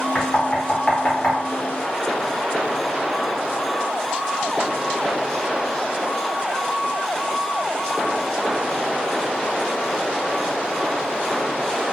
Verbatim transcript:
(no speech)